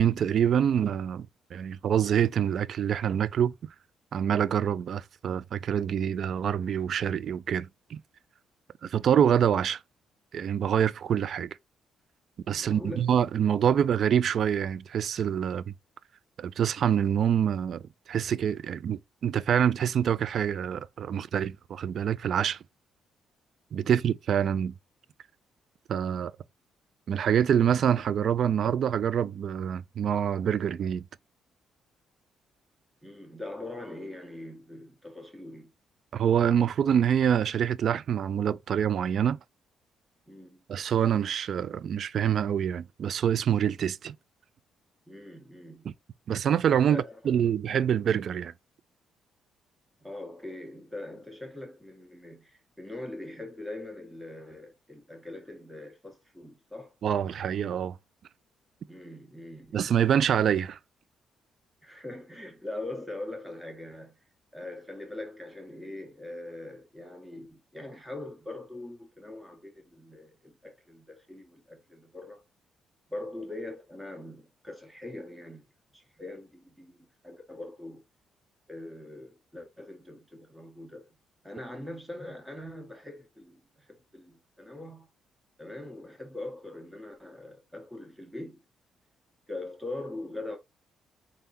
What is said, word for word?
من تقريبا آه، يعني خلاص زهقت من الأكل اللي احنا بناكله. عمال أجرب بقى في في أكلات جديدة غربي وشرقي وكده. فطار وغدا وعشاء، يعني بغير في كل حاجة. بس الموضوع الموضوع بيبقى غريب شوية، يعني بتحس ال... بتصحى من النوم آه، تحس ك... يعني انت فعلا بتحس انت واكل حاجة آه، مختلفة، واخد بالك في العشاء بتفرق فعلا. فمن الحاجات اللي مثلا هجربها النهاردة هجرب آه، نوع برجر جديد. إمم، ده عبارة عن إيه يعني ب تفاصيله إيه؟ هو المفروض إن هي شريحة لحم معمولة بطريقة معينة، إمم، بس هو أنا مش مش فاهمها أوي يعني، بس هو اسمه ريل تيستي. إمم، إمم. بس أنا في العموم أنت بحب ال... بحب البرجر يعني. آه، أوكي. أنت أنت شكلك من من من النوع اللي بيحب دايمًا ال الأكلات ال الfast food صح؟ اه الحقيقة اه، إمم، إمم، بس ما إمم. يبانش عليا. لأ بُص هاقول لك على حاجة، آآ خلّي بالك عشان إيه، آآ يعني يعني حاول برضه تنوّع بين ال الأكل الداخلي والأكل اللي برّه. برضه ديّة أنا كصحيًا يعني، صحيًا دي دي حاجة برضه آآ لازم تب تبقى موجودة. أنا عن نفسي أنا أنا باحب ال باحب التنوُّع تمام، وباحب أكتر إن أنا آكل في البيت كإفطار وغدا